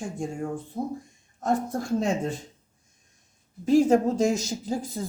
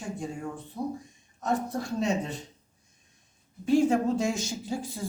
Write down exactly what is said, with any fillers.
giriyorsun. Artık nedir? Bir de bu değişiklik siz